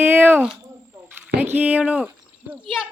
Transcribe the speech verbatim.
คิวไอคิวลูก